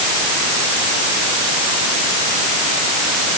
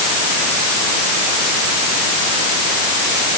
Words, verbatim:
(no speech)